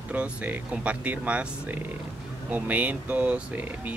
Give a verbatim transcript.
eh, compartir más eh, momentos, eh,